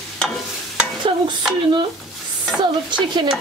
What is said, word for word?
Tavuk suyunu salıp çekene